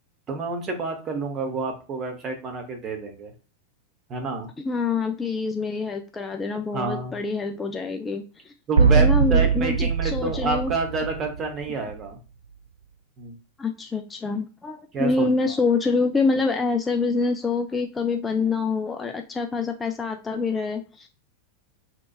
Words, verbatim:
तो मैं उनसे बात कर लूंगा, वो आपको वेबसाइट बना के दे देंगे, है ना। हाँ प्लीज मेरी हेल्प करा देना, बहुत हाँ, बड़ी हेल्प हो जाएगी। तो क्योंकि ना वेबसाइट मैं मेकिंग जित में तो सोच रही हूँ। आपका ज्यादा खर्चा नहीं आएगा। हम्म, अच्छा अच्छा। क्या नहीं सोच मैं रहा हूँ। सोच रही हूँ कि मतलब ऐसा बिजनेस हो कि कभी बंद ना हो और अच्छा खासा पैसा आता भी रहे।